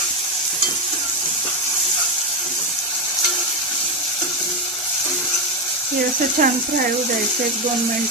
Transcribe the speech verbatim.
हे असं छान फ्राय होऊ द्यायचं एक दोन मिनिट.